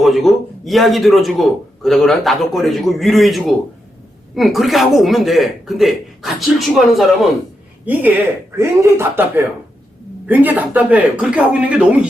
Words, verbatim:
가지고 이야기 들어주고 그러다가 나도 꺼내주고 위로해주고 음, 그렇게 하고 오면 돼. 근데 가치를 추구하는 사람은 이게 굉장히 답답해요. 굉장히 답답해요. 그렇게 하고 있는 게 너무